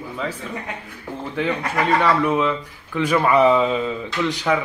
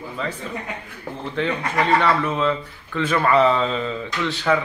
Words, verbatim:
المايسترو. ودايوغ باش نوليو نعملوا كل جمعه كل شهر